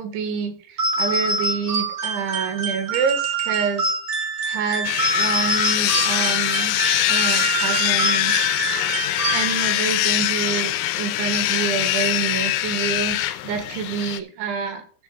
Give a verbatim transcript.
be a little bit uh, nervous because has one um uh, has one animal very dangerous in front of you or very near to you that could be uh